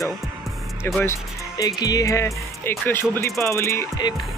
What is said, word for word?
देखो, एक ये है, एक शुभ दीपावली, एक